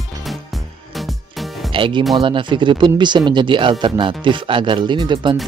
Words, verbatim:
Egy Maulana Fikri pun bisa menjadi alternatif agar lini depan